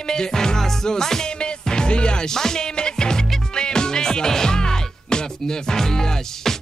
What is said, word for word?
de un sauce. V H. My name is neuf neuf V H.